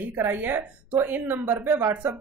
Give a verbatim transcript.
कराई है तो इन नंबर पे व्हाट्सएप